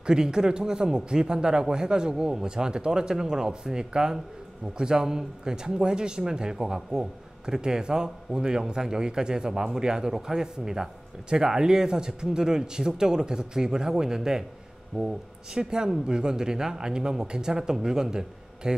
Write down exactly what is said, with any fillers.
그 링크를 통해서 뭐 구입한다라고 해가지고 뭐 저한테 떨어지는 건 없으니까 뭐 그 점 그냥 참고해 주시면 될 것 같고, 그렇게 해서 오늘 영상 여기까지 해서 마무리 하도록 하겠습니다. 제가 알리에서 제품들을 지속적으로 계속 구입을 하고 있는데 뭐 실패한 물건들이나 아니면 뭐 괜찮았던 물건들